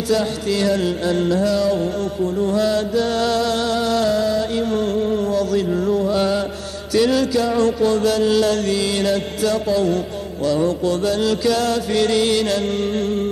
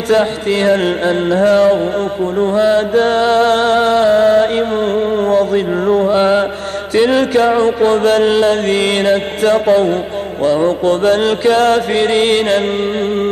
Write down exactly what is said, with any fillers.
تحتها الأنهار أكلها دائم وظلها تلك عقبى الذين اتقوا وعقبى الكافرين